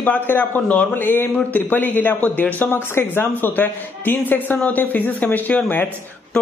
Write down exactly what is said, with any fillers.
बात करें आपको नॉर्मल एएमयू और ट्रिपल ई के लिए आपको डेढ़ सौ मार्क्स का एग्जाम्स होता है, तीन सेक्शन होते हैं, फिजिक्स, केमिस्ट्री और मैथ्स।